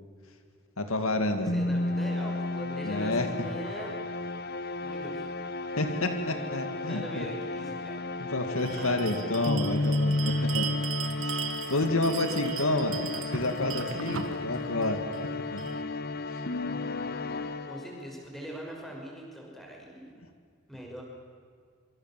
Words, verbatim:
a tua varanda. Assim, na vida real, planeja é. Papel de parede, toma, toma. Todo dia uma fotinha, toma. Vocês acordam assim, acorda. Com certeza, se puder levar minha família, então, cara, aí melhor.